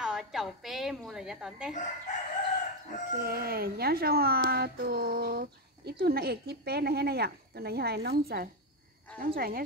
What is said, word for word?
ở chậu pe mua là giá tận thế ok nhớ xong tụ ít tụ này ít pe này hay này ạ tụ này hay nông sản nông sản nhé